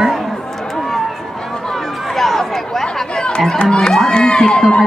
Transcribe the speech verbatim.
Yeah, okay, what happened? As Emily Martin takes over